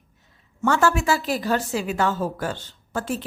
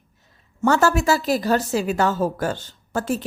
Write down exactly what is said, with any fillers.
माता पिता के घर से विदा होकर पति के